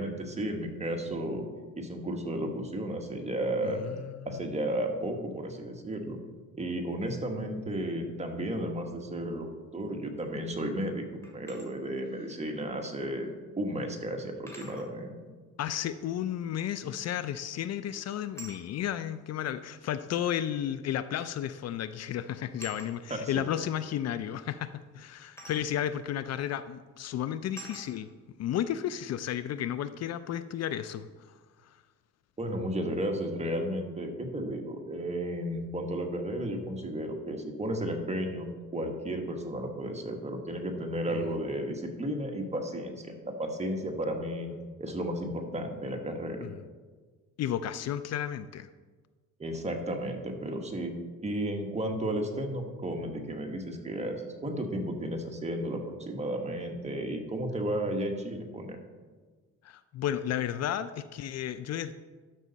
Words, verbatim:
Sí, en mi caso hice un curso de locución hace ya, Mm, hace ya poco, por así decirlo. Y honestamente, también además de ser locutor, yo también soy médico. Me gradué de medicina hace un mes casi aproximadamente. hace un mes, o sea, recién egresado de... Mira, eh, qué maravilla. Faltó el, el aplauso de fondo aquí, pero ya, bueno, el Así aplauso mismo. imaginario. Felicidades porque es una carrera sumamente difícil, muy difícil, o sea, yo creo que no cualquiera puede estudiar eso. Bueno, muchas gracias. Realmente, ¿qué te digo? En cuanto a la carrera, yo considero que si pones el empeño, cualquier persona lo puede hacer, pero tiene que tener algo Mm, de disciplina y paciencia. La paciencia para mí es lo más importante de la carrera. mm. Y vocación, claramente. Exactamente, pero sí. Y en cuanto al stand-up comedy que me dices que haces, ¿cuánto tiempo tienes haciéndolo aproximadamente y cómo te va allá en Chile con él? Bueno, la verdad es que yo